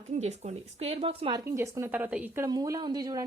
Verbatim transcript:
Marking చేసుకోండి. Square box marking చేసుకున్న తర్వాత ఇక్కడ మూల ఉంది చూడండి,